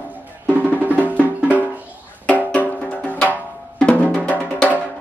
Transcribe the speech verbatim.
(no speech)